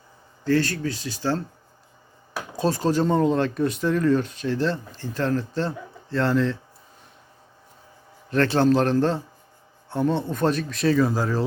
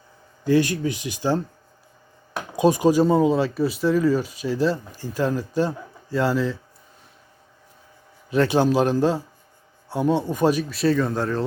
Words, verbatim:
Değişik bir sistem. Koskocaman olarak gösteriliyor şeyde, internette. Yani reklamlarında. Ama ufacık bir şey gönderiyorlar.